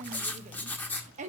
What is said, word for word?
And